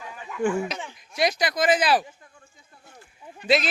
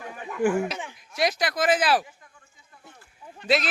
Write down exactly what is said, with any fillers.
চেষ্টা করে যাও দেখি।